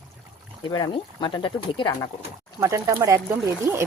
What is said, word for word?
এবার আমি মাটনটা একটু ঢেকে রান্না করব। মাটনটা আমার একদম রেডি।